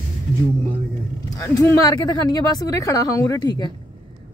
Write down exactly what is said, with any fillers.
झूम मार के झूम मार के दिखानी है बस उरे खड़ा हाँ उरे ठीक है